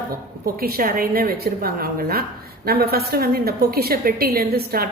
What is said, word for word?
பொக்கிஷ அறைன்னு வச்சிருப்பாங்க அவங்கலாம். நம்ம ஃபர்ஸ்ட் வந்து இந்த பொக்கிஷ பெட்டியிலேருந்து ஸ்டார்ட்